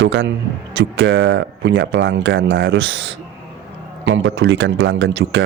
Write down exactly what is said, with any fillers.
itu kan juga punya pelanggan. Nah, harus mempedulikan pelanggan juga